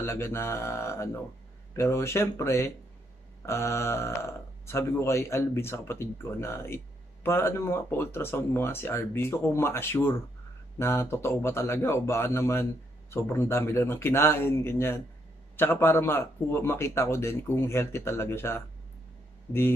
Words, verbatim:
talaga na ano. Pero syempre, uh, sabi ko kay Alvin sa kapatid ko na pa ano mo pa ultrasound mo nga si R B. Gusto ko ma-assure na totoo ba talaga o baka naman sobrang dami lang ng kinain, ganyan. Tsaka para makuha, makita ko din kung healthy talaga siya. Di